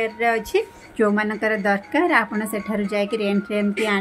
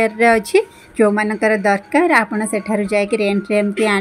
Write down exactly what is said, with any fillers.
अच्छी जो मानकर दरकार आपण सेठारु जाइक रेंट रे एमती